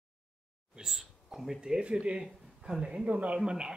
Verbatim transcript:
Was kommen da für die Kalender und Almanachen?